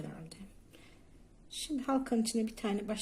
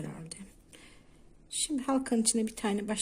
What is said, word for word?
herhalde. Şimdi halkanın içine bir tane baş